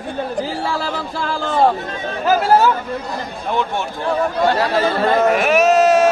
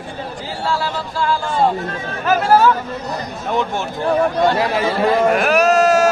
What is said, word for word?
বিল্লাল এবং শাহ আলম উঠবো উঠবো